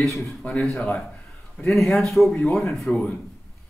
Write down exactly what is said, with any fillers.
Jesus fra Nazaret. Og denne herren stod ved Jordanfloden.